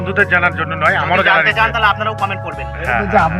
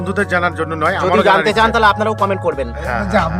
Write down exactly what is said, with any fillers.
বন্ধুদের জানার জন্য নয়, আমারও জানতে চান তাহলে আপনারাও কমেন্ট করবেন।